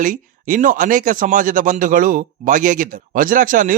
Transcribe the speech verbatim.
ಇನ್ನು ಅನೇಕ ಸಮಾಜದ ಬಂಧುಗಳು ಭಾಗಿಯಾಗಿದ್ದರು. ವಜ್ರಾಕ್ಷ